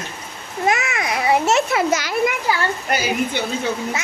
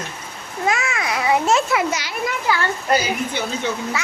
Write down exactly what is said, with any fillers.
না, দেখো যায় না। এই নিচে নিচে